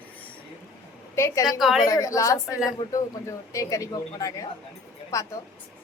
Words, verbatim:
Take அதிகமாக போட்டாங்க. Last போட்டு கொஞ்சம் டேக் அதிகமாக போனாங்க பார்த்தோம்.